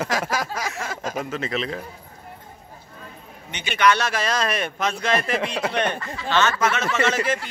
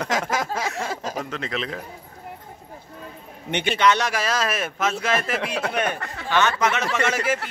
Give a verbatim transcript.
अपन तो निकल गए, निकाला गया है, फंस गए थे बीच में, हाथ पकड़ पकड़ के